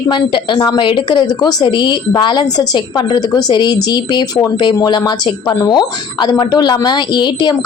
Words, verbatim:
Statement நாம் எடுக்கிறதுக்கும் சரி, பேலன்ஸை செக் பண்ணுறதுக்கும் சரி, ஜிபே ஃபோன்பே மூலமாக செக் பண்ணுவோம். அது மட்டும் இல்லாமல் ஏடிஎம்